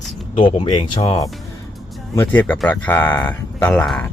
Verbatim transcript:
ตัวผมเองชอบเมื่อเทียบกับราคาตลาด